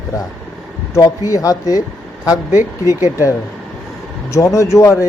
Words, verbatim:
Trophy হাতে থাকবে cricketer. জনজোয়ারে